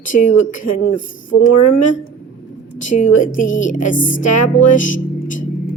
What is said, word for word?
to conform to the established